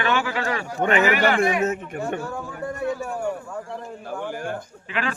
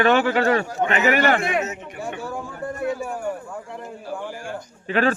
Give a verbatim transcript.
ఇక్కడ చూడు